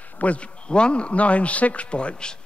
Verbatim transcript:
with one nine six points